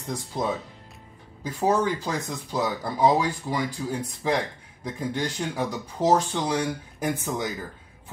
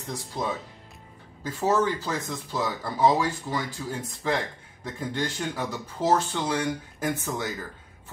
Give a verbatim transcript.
this plug. Before I replace this plug, I'm always going to inspect the condition of the porcelain insulator.